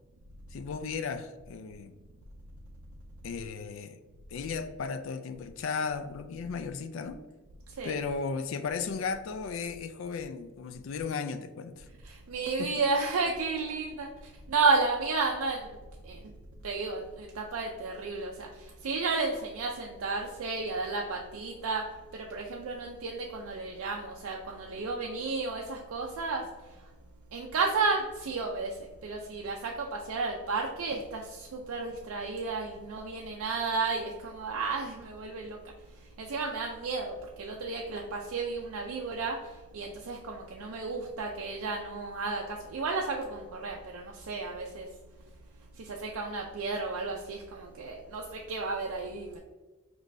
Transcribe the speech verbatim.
Si vos vieras, eh, eh, ella para todo el tiempo echada, por lo que ella es mayorcita, ¿no? Sí. Pero si aparece un gato, eh, es joven, como si tuviera un año, te cuento. Mi vida, qué linda. No, la mía anda, en- en- te digo, etapa de terrible. O sea, sí, ella le enseñé a sentarse y a dar la patita, pero por ejemplo no entiende cuando le llamo. O sea, cuando le digo vení o esas cosas, en casa sí obedece, pero si la saco a pasear al parque está súper distraída y no viene nada y es como, ay, me vuelve loca. Encima me da miedo, porque el otro día que la paseé vi una víbora y entonces como que no me gusta que ella no haga caso. Igual la saco con correa, pero no sé, a veces si se acerca una piedra o algo así es como que no sé qué va a haber ahí.